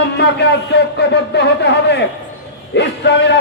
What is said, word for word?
আমাকে ঐক্যবদ্ধ হতে হবে। ইসলামী